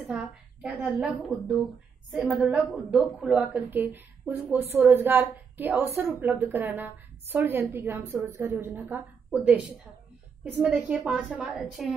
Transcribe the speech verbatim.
था, क्या था, लघु उद्योग से मतलब लघु उद्योग खुलवा करके उसको स्वरोजगार के अवसर उपलब्ध कराना स्वर्ण जयंती ग्राम स्वरोजगार योजना का उद्देश्य था। इसमें देखिए पांच हमारे अच्छे हैं।